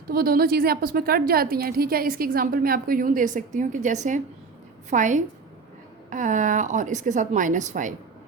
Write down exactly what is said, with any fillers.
तो वो दोनों चीज़ें आपस में कट जाती हैं, ठीक है। इसकी एग्जांपल मैं आपको यूँ दे सकती हूँ कि जैसे फाइव और इसके साथ माइनस फाइव,